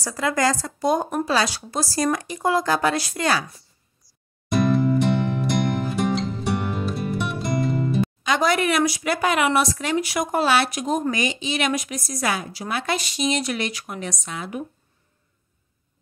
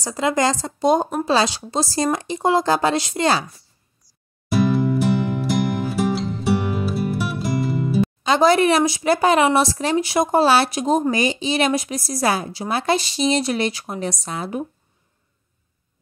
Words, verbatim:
essa travessa, pôr um plástico por cima e colocar para esfriar. Agora iremos preparar o nosso creme de chocolate gourmet e iremos precisar de uma caixinha de leite condensado,